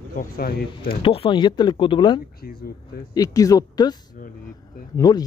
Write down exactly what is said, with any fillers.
to'qson yetti to'qson yettilik kodi bilan ikki yuz o'ttiz ikki yuz o'ttiz nol yetti